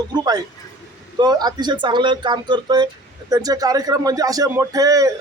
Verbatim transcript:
Group आहे तो अतिशय चांगलं काम करतोय। त्यांचे कार्यक्रम म्हणजे असे मोठे